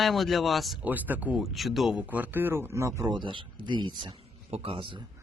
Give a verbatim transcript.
Маємо для вас ось таку чудову квартиру на продаж. Дивіться, показую.